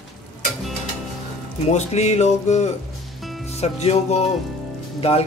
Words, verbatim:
mostly लोग सब्जियों को दाल